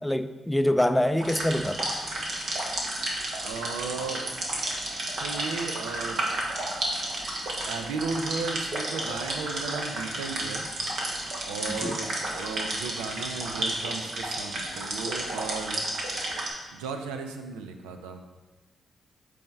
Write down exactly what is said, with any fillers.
Like ये जो गाना है ये किसने लिखा था? अ, तो ये एबी रोड जो है इसका जो गायक है उसका नाम बीटल जी है। और जी। अ, जो गाना है गोड कम्स टू सन, तो वो अ, जॉर्ज हैरिसन ने लिखा था।